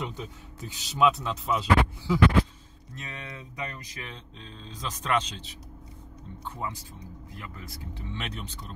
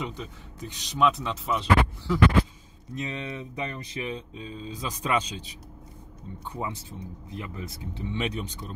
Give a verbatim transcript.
te, tych szmat na twarzy. Nie dają się y, zastraszyć tym kłamstwem diabelskim, tym mediom skoro